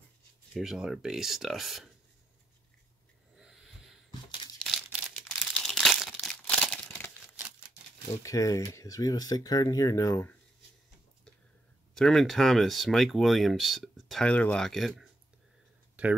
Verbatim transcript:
Here's all our base stuff. Okay, does we have a thick card in here? No. Thurman Thomas, Mike Williams, Tyler Lockett,